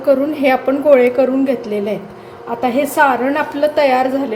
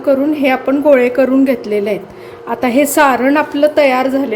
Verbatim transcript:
करून हे आपण गोळे करून घेतलेले आहेत. आता हे सारण आपलं तयार झाले.